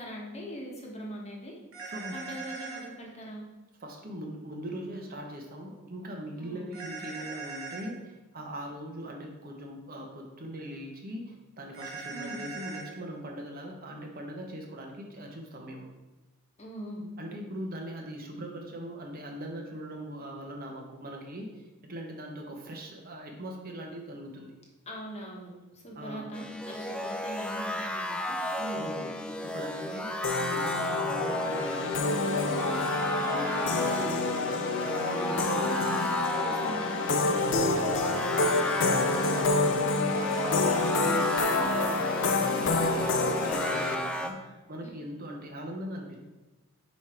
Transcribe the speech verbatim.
అండి ఇది శుభ్రం అనేది? పండుగ రోజే మొదలుపెడతారా? ఫస్ట్ ము ముందు రోజే స్టార్ట్ చేస్తాము. ఇంకా మిగిలినవి ఇంకేమైనా ఉంటే ఆ ఆ రోజు అంటే కొంచెం ఆహ్, పొద్దున్నే లేచి దాన్ని ఫస్ట్ శుభ్రం చేసి నెక్స్ట్ మనం పండగలాగా అంటే పండగ చేసుకోవడానికి చ చూస్తాం మేము. హ్మ్. హ్మ్. అంటే ఇప్పుడు దాన్ని అది శుభ్రపరచడం అంటే అందంగా చూడడం ఆహ్, వలన మనకి ఎట్లంటే దాంతో ఒక ఫ్రెష్ ఆహ్, అట్మాస్ఫియర్ లాంటిది కలుగుతుంది. అవునవును. ఆ! శుభ్రత, పరిశుభ్రత ఇవన్నీ ఉంటాయి కాబట్టి. హ్మ్. అవును. ఇప్పుడనేది స్టార్టింగ్ శుభ్రం చేయడం అనేది మొదలు పెడతాము. ఆ రోజు ఆ రోజు ఆ రోజు ఆ రోజు పొద్దున్నే లేచి ఆ! మనకి ఎంతో అంటే ఆనందంగా అనిపిస్తుంది.